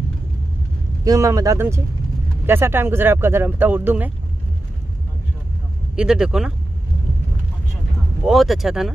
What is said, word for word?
क्यों मोहम्मद आदम जी, कैसा टाइम गुजरा आपका? जरा बताओ उर्दू में। इधर देखो ना, बहुत अच्छा था ना।